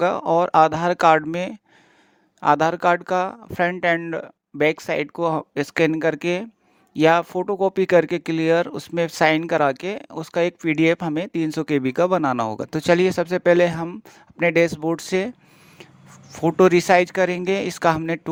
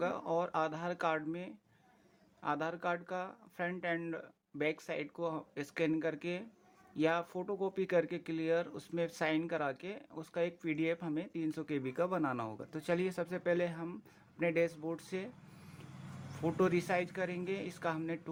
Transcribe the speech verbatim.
होगा और आधार कार्ड में आधार कार्ड का फ्रंट एंड बैक साइड को स्कैन करके या फोटोकॉपी करके क्लियर उसमें साइन करा के उसका एक पीडीएफ हमें तीन सौ के बी का बनाना होगा। तो चलिए सबसे पहले हम अपने डैशबोर्ड से फ़ोटो रिसाइज करेंगे। इसका हमने